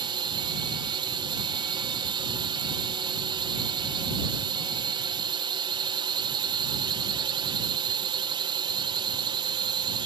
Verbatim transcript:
(no speech)